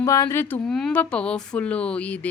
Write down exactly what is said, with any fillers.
ತುಂಬ ಅಂದರೆ ತುಂಬ ಪವರ್ಫುಲ್ಲು ಈ